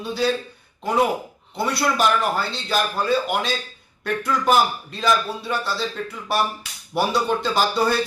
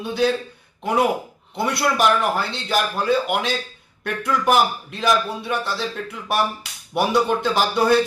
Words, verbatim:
বন্ধুদের কোনো কমিশন বাড়ানো হয়নি, যার ফলে অনেক পেট্রোল পাম্প ডিলার বন্ধুরা তাদের পেট্রোল পাম্প বন্ধ করতে বাধ্য হয়েছে।